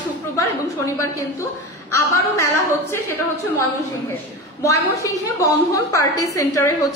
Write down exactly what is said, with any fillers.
শুক্রবার এবং শনিবার কিন্তু আবারও মেলা হচ্ছে, সেটা হচ্ছে ময়মনসিংহে। ময়মনসিংহে বন্ধন পার্টি সেন্টারে হচ্ছে